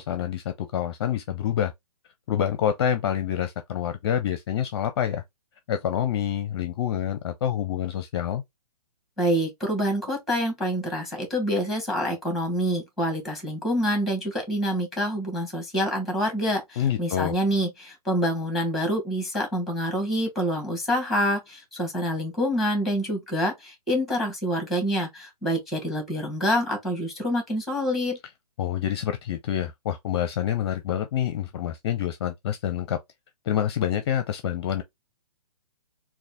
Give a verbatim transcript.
suasana di satu kawasan bisa berubah. Perubahan kota yang paling dirasakan warga biasanya soal apa ya? Ekonomi, lingkungan, atau hubungan sosial? Baik, perubahan kota yang paling terasa itu biasanya soal ekonomi, kualitas lingkungan, dan juga dinamika hubungan sosial antar warga. Hmm, gitu. Misalnya nih, pembangunan baru bisa mempengaruhi peluang usaha, suasana lingkungan, dan juga interaksi warganya, baik jadi lebih renggang atau justru makin solid. Oh, jadi seperti itu ya. Wah, pembahasannya menarik banget nih. Informasinya juga sangat jelas dan lengkap. Terima kasih banyak ya atas bantuan